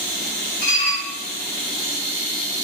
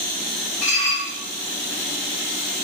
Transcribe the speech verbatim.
(no speech)